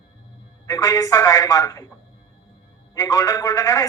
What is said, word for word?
देखो ये इसका गाइड मार्क है, ये गोल्डन गोल्डन है ना,